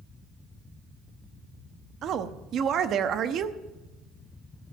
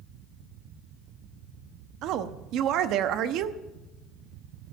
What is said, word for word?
Oh, you are there, are you?